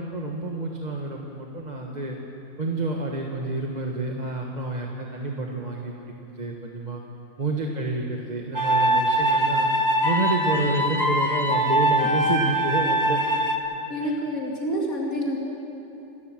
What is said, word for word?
அதுக்கப்புறம் ரொம்ப மூச்சு வாங்குறப்போ மட்டும் நான் வந்து கொஞ்சம் அப்படியே கொஞ்சம் இருமுறது, அ அப்புறம் யார்ட்டனா தண்ணி பாட்டில் வாங்கி குடிக்கிறது, கொஞ்சமா மூஞ்ச கழுவிக்கிறது, இந்த மாதிரியான விஷயங்கள்லாம் முன்னாடி போறவரு என்ன செய்வாரோ, அத அப்படியே நான் வந்து செஞ்சுட்டே வந்தேன். எனக்கு ஒரு சின்ன சந்தேகம்.